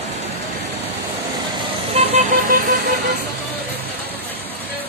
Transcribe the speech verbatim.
(no speech)